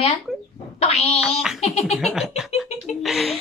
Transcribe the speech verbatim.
Yan.